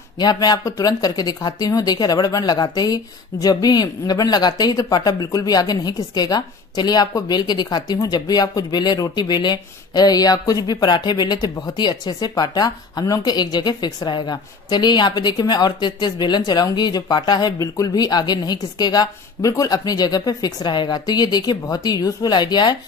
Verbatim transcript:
यहाँ पे आपको तुरंत करके दिखाती हूँ। देखिए रबड़ बैंड लगाते ही, जब भी रबड़ लगाते ही तो पाटा बिल्कुल भी आगे नहीं खिसकेगा। चलिए आपको बेल के दिखाती हूँ। जब भी आप कुछ बेले, रोटी बेले या कुछ भी पराठे बेले तो बहुत ही अच्छे से पाटा हम लोग के एक जगह फिक्स रहेगा। चलिए यहाँ पे देखिए मैं और तेज तेज बेलन चलाऊंगी, जो पाटा है बिल्कुल भी आगे नहीं खिसकेगा, बिल्कुल अपनी जगह पे फिक्स रहेगा। तो ये देखिए बहुत ही यूजफुल आइडिया है।